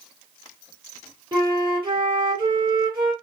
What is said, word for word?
(no speech)